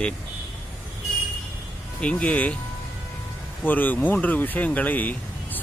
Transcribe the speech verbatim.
இங்கே ஒரு மூன்று விஷயங்களை